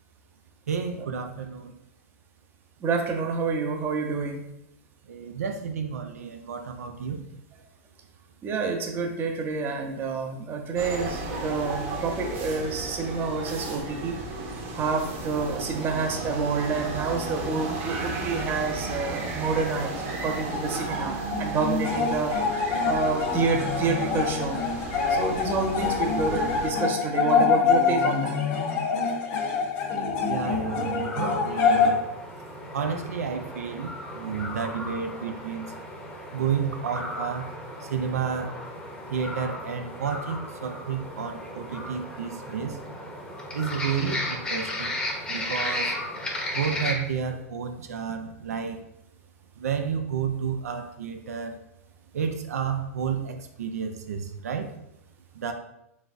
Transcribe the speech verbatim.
Hey, good afternoon. Good afternoon. How are you? How are you doing? Eh, just sitting only, and what about you? Yeah, it's a good day today, and um, uh, today's the topic is cinema versus O T T. How the cinema has evolved and how the O T T has uh, modernized according to the cinema and dominating the uh, theat- theatrical show. So these all things we'll go discuss today. What about your take on that? Yeah, yeah, you know, eh, honestly, I feel mm, the debate between going on a cinema theater and watching something on O T T these days is really interesting because both have their own charm. Like when you go to a theater, it's a whole experiences, right? The